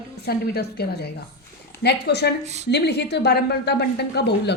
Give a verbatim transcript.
Centimetre square आ जाएगा। Next question, निम्नलिखित बारंबारता बंटन का बहुलक